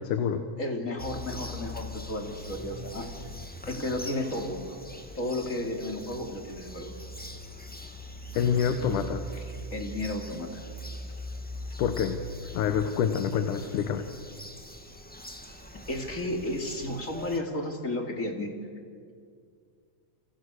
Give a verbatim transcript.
seguro. El mejor, mejor, mejor de toda la historia. O sea, el que lo tiene todo. Todo lo que debe tener un juego, lo tiene el juego. El Nier Automata. El Nier Automata. ¿Por qué? A ver, cuéntame, cuéntame, explícame. Es que es, son varias cosas que es lo que tiene.